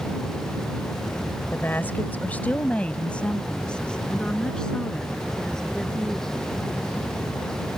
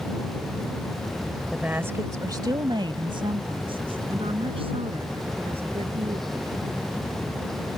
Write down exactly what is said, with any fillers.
The baskets are still made in samples and are much smaller because of their use.